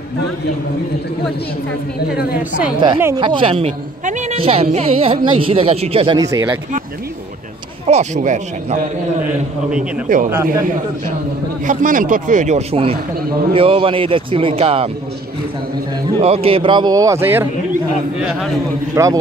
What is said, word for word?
Volt négyszáz méter a verseny. Te, mennyi hát volt? Semmi. Hát miért nem semmi. Ne is idegesíts, ezen izélek. De mi volt ez? A lassú verseny. Na. A végén nem jó. Hát már nem tudott fölgyorsulni. Jó van, édes Cilikám. Oké, okay, bravo azért. Bravo.